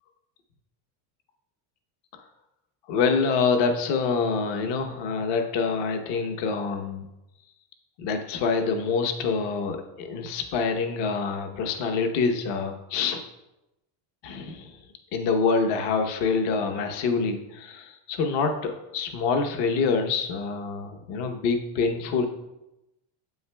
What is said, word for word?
Well, uh, that's uh, you know uh, that uh, I think um, that's why the most uh, inspiring uh, personalities uh, in the world have failed uh, massively. So not small failures, uh, you know, big painful